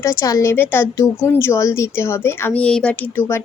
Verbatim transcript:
টা চাল নেবে তার দুগুণ জল দিতে হবে। আমি এই বাটির দু বাটি